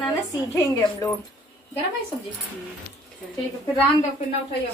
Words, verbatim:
बनाना सीखेंगे हम लोग। गरम है सब्जी, ठीक है फिर रान दो, फिर ना उठाइए।